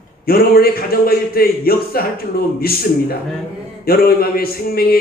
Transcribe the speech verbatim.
여러분의 가정과 일터에 역사할 줄로 믿습니다. 네. 여러분의 마음에 생명의